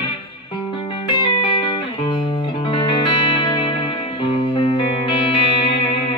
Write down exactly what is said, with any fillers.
(no speech)